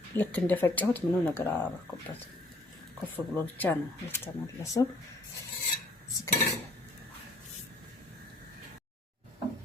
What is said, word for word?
ልክ እንደፈጨሁት ምንም ነገር አላረኩበት ኮፍ ብሎ ብቻ ነው የተመለሰው።